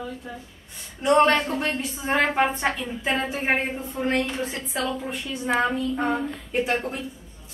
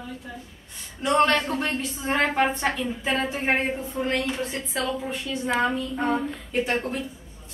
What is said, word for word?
No ale jakoby, když to zahraje pár třeba internetových her, jako furt není prostě celoplošně známý a je to jakoby